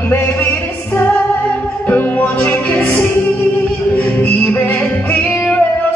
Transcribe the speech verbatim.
Maybe this time, from what you can see, even